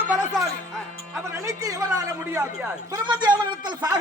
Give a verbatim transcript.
பலசாலி. அவன் அழைக்க இவரால முடியாது. பிரம்மதேவனிடத்தில் சாக